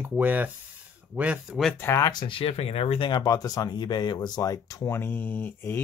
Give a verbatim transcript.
with with with tax and shipping and everything, I bought this on eBay. It was like twenty-eight